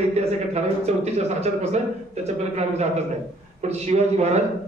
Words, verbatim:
इतिहास एका ठराविक चौथीच्या साच्यात बसला त्याच्या पलीकडे आम्ही जातच नाही. पण शिवाजी महाराज